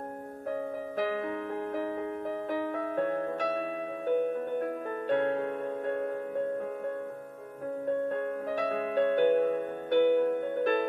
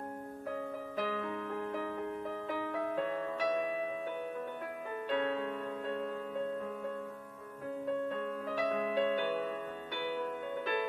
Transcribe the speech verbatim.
(no speech)